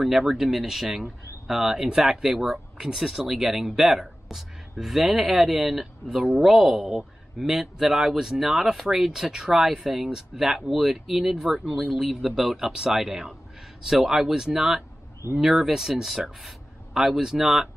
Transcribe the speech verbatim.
were never diminishing. Uh, in fact, they were consistently getting better. Then add in the role meant that I was not afraid to try things that would inadvertently leave the boat upside down. So I was not nervous in surf. I was not